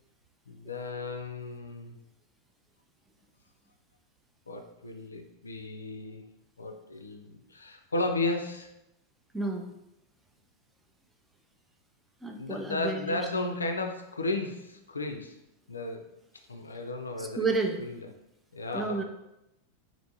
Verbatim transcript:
Then what will it be? What will polar bears? No, not Th- polar That bears. that's one kind of squirrels. Squirrels. The um, I don't know whether it's Squirrel. squirrel. No, no. Yeah.